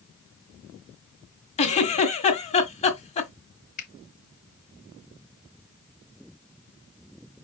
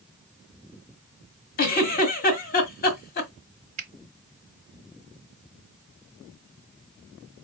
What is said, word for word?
(no speech)